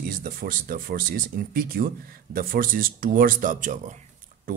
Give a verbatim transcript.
is the force, the force is in P Q, the force is towards the observer.